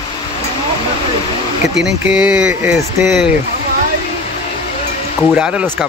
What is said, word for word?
que tienen que este, curar a los caballos.